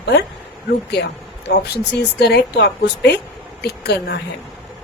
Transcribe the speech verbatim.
पर रुक गया, तो ऑप्शन सी इज करेक्ट, तो आपको उस पर टिक करना है।